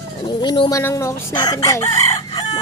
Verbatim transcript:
Yung inuman ng Norris natin guys.